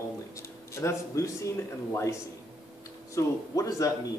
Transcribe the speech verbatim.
only. And that's leucine and lysine. So what does that mean?